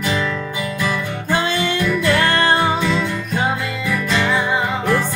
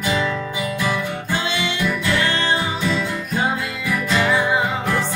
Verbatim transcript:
(no speech)